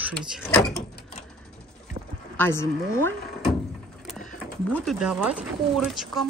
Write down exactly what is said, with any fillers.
шить. А зимой буду давать курочкам.